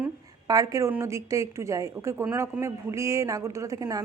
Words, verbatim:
পার্কের অন্য দিকটা একটু যায়, ওকে কোনো রকমে ভুলিয়ে নাগরদোলা থেকে নাম